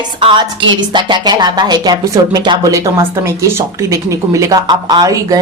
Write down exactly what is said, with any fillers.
आज के रिश्ता क्या कहलाता है के एपिसोड में क्या बोले तो मस्त में की शॉक्टी देखने को मिलेगा। अब आ ही गए